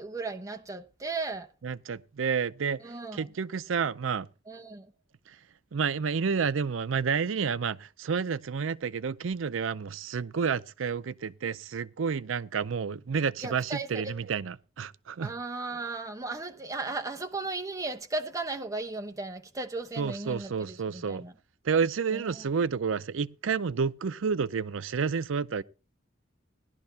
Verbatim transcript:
ぐらいになっちゃって。なっちゃって、で、うん、結局さ、まあ、うん、まあ、今、犬はでも、まあ大事には、まあ、育てたつもりだったけど、近所ではもうすっごい扱いを受けてて、すっごいなんかもう目が血走ってる犬みたいな。ああ、もうあの、あ、あそこの犬には近づかない方がいいよみたいな、北朝鮮の犬になってるしみたいな。そうそうそうそう。だからうちの犬のすごいところはさ、一回もドッグフードというものを知らずに育ったわけ。